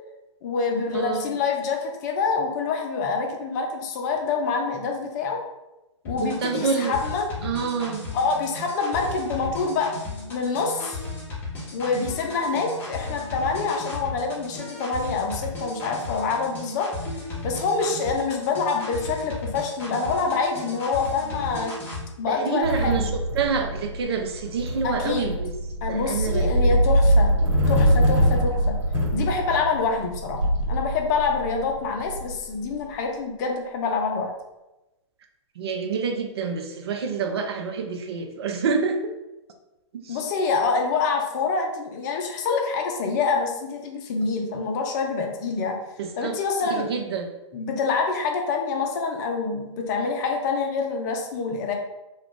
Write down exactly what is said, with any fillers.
وبيبقوا لابسين اه لايف جاكيت كده، وكل واحد بيبقى راكب المركب الصغير ده ومعاه المقداف بتاعه، وبيبتدي وبتاخدوا ال... يسحبنا. اه اه بيسحبنا بمركب بموتور بقى من النص، وبيسيبنا هناك احنا التمانية، عشان هو غالبا بيشد تمانية او ستة مش عارفة العدد بالظبط. بس هو مش، انا مش بلعب بشكل بروفيشنال، انا بلعب عادي ان هو فاهمة بقضي وقت تقريبا انا حلو. شفتها قبل كده، بس دي حلوة قوي. اكيد. بس بصي انا هي تحفة تحفة تحفة تحفة. دي بحب العبها لوحدي بصراحة، انا بحب العب الرياضات مع ناس، بس دي من الحاجات اللي بجد بحب العبها لوحدي. هي جميلة جدا، بس الواحد لو وقع الواحد بيخاف برضه. بصي هي اه الوقعة في فورة، انت يعني مش هيحصل لك حاجة سيئة، بس انت هتبقي في النيل، فالموضوع شوية بيبقى تقيل يعني. طب انت بالظبط، تقيل مثلا جدا. بتلعبي حاجة تانية مثلا، او بتعملي حاجة تانية غير الرسم والقراية؟